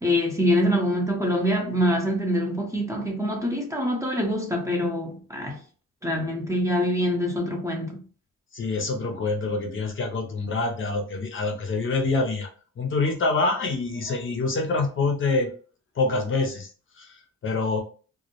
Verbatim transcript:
Eh, si vienes en algún momento a Colombia, me vas a entender un poquito, aunque como turista a uno todo le gusta, pero ay, realmente ya viviendo es otro cuento. Sí, es otro cuento porque tienes que acostumbrarte a lo que, vi- a lo que se vive día a día. Un turista va y, y se, y usa el transporte pocas veces, pero